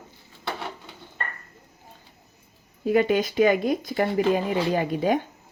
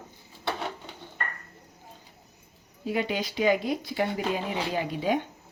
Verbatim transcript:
ಈಗ ಟೇಸ್ಟಿಯಾಗಿ ಚಿಕನ್ ಬಿರಿಯಾನಿ ರೆಡಿಯಾಗಿದೆ.